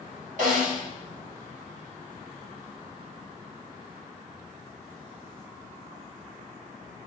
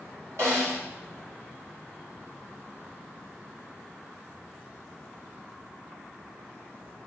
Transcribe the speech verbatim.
(no speech)